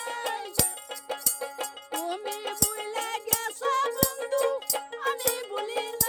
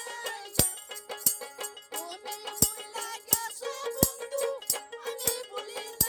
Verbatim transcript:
তুমি বুইলা গেছো বন্ধু আমি বলি না